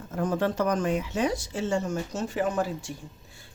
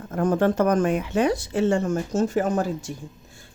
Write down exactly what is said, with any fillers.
رمضان طبعا ما يحلاش الا لما يكون في قمر الدين.